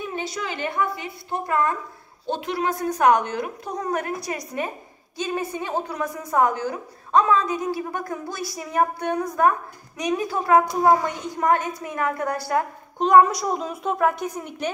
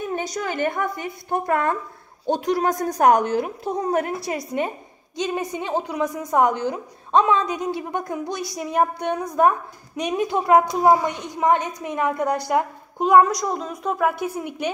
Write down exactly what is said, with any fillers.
Elimle şöyle hafif toprağın oturmasını sağlıyorum. Tohumların içerisine girmesini, oturmasını sağlıyorum. Ama dediğim gibi bakın, bu işlemi yaptığınızda nemli toprak kullanmayı ihmal etmeyin arkadaşlar. Kullanmış olduğunuz toprak kesinlikle